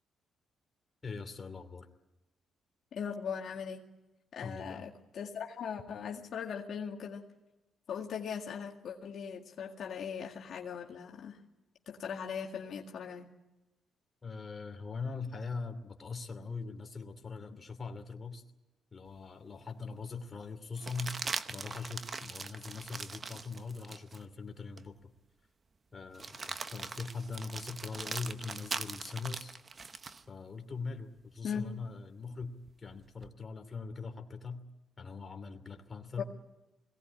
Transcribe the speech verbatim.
ايه يا اسطى، إيه الاخبار؟ ايه الاخبار؟ عامل ايه؟ الحمد آه لله. كنت الصراحه عايزه اتفرج على فيلم وكده، فقلت اجي اسالك قول لي اتفرجت على ايه اخر حاجه، ولا تقترح عليا فيلم ايه اتفرج عليه. أه هو انا الحقيقه بتاثر قوي بالناس اللي بتفرج بشوفها على لاتر بوكس. اللي هو لو حد انا بثق في رايه خصوصا بروح اشوف لو نازل مثلا الريفيو بتاعته النهارده اروح اشوف انا الفيلم تاني يوم بكره. أه ففي حد انا بثق في رايه قوي لقيته منزل سينرز، فقلت وماله، خصوصا ان مم. انا المخرج يعني اتفرجت له على افلام قبل كده وحبيتها. يعني هو عمل بلاك بانثر